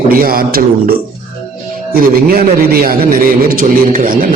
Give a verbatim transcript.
கூடிய ஆற்றல் உண்டு. இது விஞ்ஞான ரீதியாக நிறைய பேர் சொல்லியிருக்கிறாங்க.